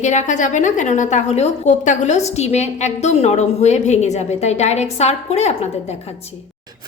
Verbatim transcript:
ঢেকে রাখা যাবে না, কেননা তাহলেও কোপ্তাগুলো স্টিমে একদম নরম হয়ে ভেঙে যাবে। তাই ডাইরেক্ট সার্ভ করে আপনাদের দেখাচ্ছি।